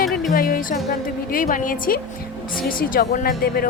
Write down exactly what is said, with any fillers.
একটা ডিওয়াই সংক্রান্ত ভিডিওই বানিয়েছি শ্রী শ্রী জগন্নাথ দেবের